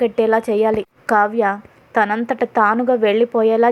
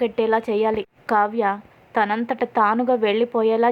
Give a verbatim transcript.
పెట్టేలా చేయాలి. కావ్య తనంతట తానుగా వెళ్ళిపోయేలా